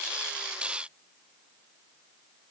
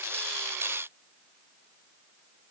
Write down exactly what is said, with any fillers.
(no speech)